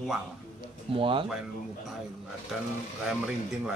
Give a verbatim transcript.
mual, mual, main muntah dan kayak merinding lah.